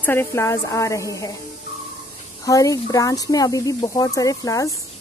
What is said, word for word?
सारे फ्लावर्स आ रहे हैं। हर एक ब्रांच में अभी भी बहुत सारे फ्लावर्स